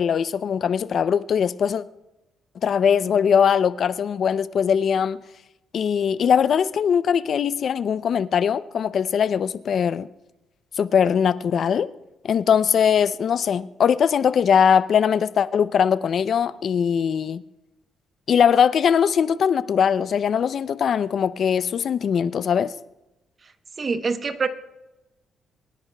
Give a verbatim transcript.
lo hizo como un cambio súper abrupto y después otra vez volvió a alocarse un buen después de Liam. Y, y la verdad es que nunca vi que él hiciera ningún comentario, como que él se la llevó súper, súper natural. Entonces, no sé, ahorita siento que ya plenamente está lucrando con ello y, y la verdad que ya no lo siento tan natural, o sea, ya no lo siento tan como que es su sentimiento, ¿sabes? Sí, es que